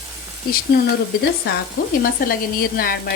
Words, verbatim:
ಇಷ್ಟನ್ನು ರುಬ್ಬಿದ್ರೆ ಸಾಕು. ಈ ಮಸಾಲೆಗೆ ನೀರನ್ನ ಆ್ಯಡ್ ಮಾಡಿ